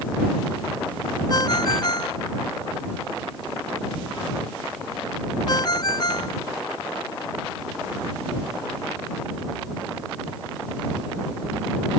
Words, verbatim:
(no speech)